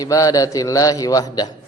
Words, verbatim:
ibadatillahi wahdah.